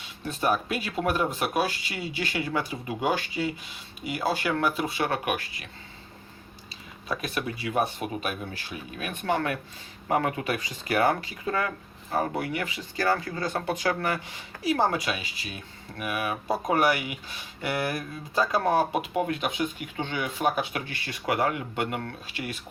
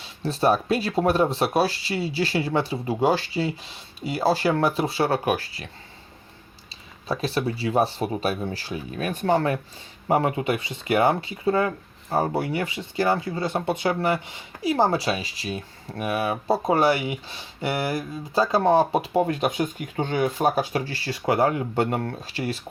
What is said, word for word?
Więc tak, pięć i pół metra wysokości, dziesięć metrów długości i osiem metrów szerokości. Takie sobie dziwactwo tutaj wymyślili. Więc mamy, mamy tutaj wszystkie ramki, które, albo i nie wszystkie ramki, które są potrzebne, i mamy części e, po kolei. E, taka mała podpowiedź dla wszystkich, którzy Flaka czterdzieści składali lub będą chcieli składać.